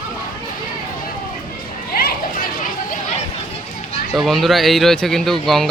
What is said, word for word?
তো বন্ধুরা এই রয়েছে কিন্তু গঙ্গা